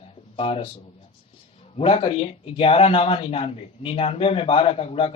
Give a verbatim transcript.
बारह सौ हो गया। गुणा करिए, ग्यारह नवा निन्यानवे, निन्यानवे में बारह का गुणा